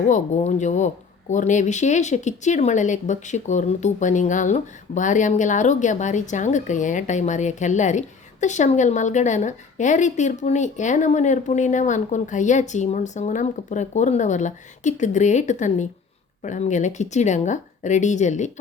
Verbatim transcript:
वो गोंजो वो कोरने विशेष किच्चीड मळले एक भक्षी कोरन तूपनी घालून भारी आमगेल आरोग्य भारी चांग कय हे टायमार हे खेल्ल्यारी तशें आमगेल मालगड्यान हे रिती इरपुणी हे नमुने इरपुणी नेव अनकोन खायची म्हण सांगून आमकां पुराय कोरून दवरला कितले ग्रेट तन्नी पण आमगेलें खिचडी हांगा रेडी जाली।